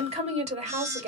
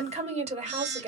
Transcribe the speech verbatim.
And coming into the house again,